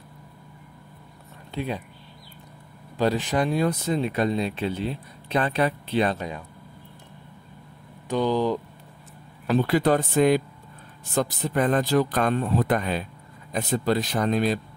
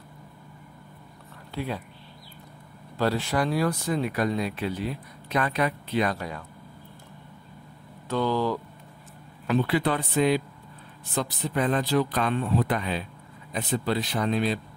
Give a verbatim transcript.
ठीक है। परेशानियों से निकलने के लिए क्या क्या किया गया, तो मुख्य तौर से सबसे पहला जो काम होता है ऐसे परेशानी में